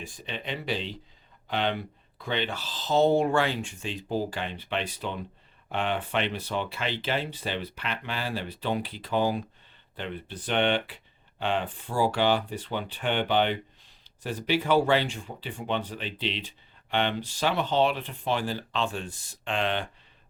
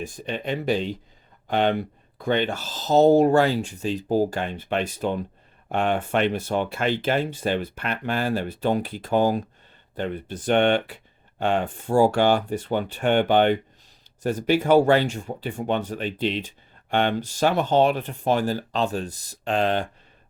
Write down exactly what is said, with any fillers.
M B um, created a whole range of these board games based on uh, famous arcade games. There was Pac-Man, there was Donkey Kong, there was Berserk, uh, Frogger, this one Turbo. So there's a big whole range of different ones that they did. Um, some are harder to find than others. Uh,